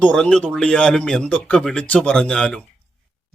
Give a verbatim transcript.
തുറഞ്ഞു തുള്ളിയാലും എന്തൊക്കെ വിളിച്ചു പറഞ്ഞാലും